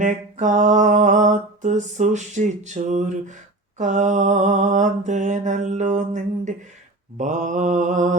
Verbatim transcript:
എന്നെ കാത്തു സൂക്ഷിച്ചൊരു കാന്തനല്ലോ നിന്റെ ബാ